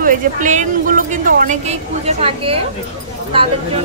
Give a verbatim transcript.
এই যে প্লেন গুলো কিন্তু অনেকেই খুঁজে থাকে তাদের জন্য